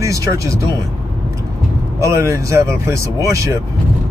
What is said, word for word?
these churches doing other than just having a place to worship